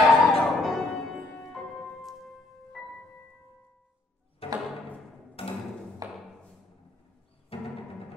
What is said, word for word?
(no speech)